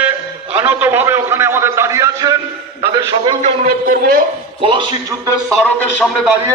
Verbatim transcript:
আনতভাবে ওখানে আমাদের দাঁড়িয়ে আছেন, তাদের সকলকে অনুরোধ করব পলাশির যুদ্ধের স্মারকের সামনে দাঁড়িয়ে